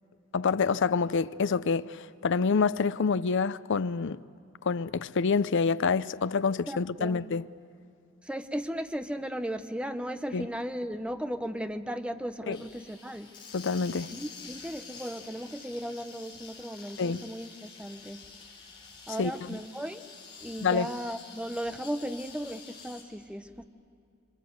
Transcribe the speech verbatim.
Aparte, o sea, como que eso que para mí un máster es como llegas con, con experiencia y acá es otra concepción Exacto. totalmente. O sea, es, es una extensión de la universidad, ¿no? Es al Sí, final, ¿no? Como complementar ya tu desarrollo sí, profesional. totalmente. Sí, qué interesante. Bueno, tenemos que seguir hablando de eso en otro momento, está muy Sí, interesante. sí. Ahora me voy y Dale. ya lo, lo dejamos pendiente porque es que está, sí, sí, es